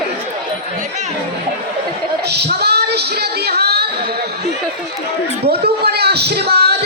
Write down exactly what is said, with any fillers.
সবার শিরে দিয়ে হাত বটু করে আশীর্বাদ